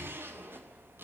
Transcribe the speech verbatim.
(no speech)